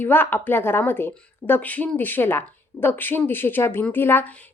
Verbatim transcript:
किंवा आपल्या घरामध्ये दक्षिण दिशेला दक्षिण दिशेच्या भिंतीला